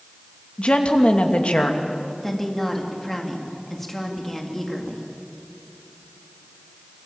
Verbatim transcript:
"Gentlemen of the jury!" Dundee nodded, frowning, and Strawn began eagerly.